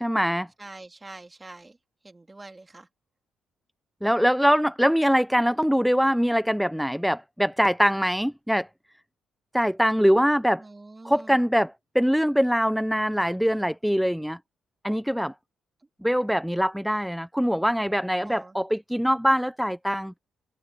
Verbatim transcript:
ใช่ไหม? ใช่ ๆ ๆ เห็นด้วยเลยค่ะ แล้ว แล้ว แล้ว น แล้วมีอะไรกัน แล้วต้องดูด้วยว่ามีอะไรกันแบบไหน แบบ แบบจ่ายตังค์ไหม? อยาก จ่ายตังค์ หรือว่าแบอบคบกันืม แบบเป็นเรื่องเป็นราวนาน ๆ หลายเดือนหลายปีเลย อย่างเงี้ย อันนี้คือแบบ เวล แบบนี้รับไม่ได้เลยนะ คุณหมวกว่าไง? แบบไหน อแ๋บบอ ออกไปกินนอกบ้านแล้วจ่ายตังค์